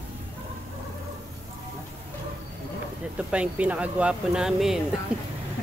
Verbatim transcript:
Ito pa yung pinakagwapo namin.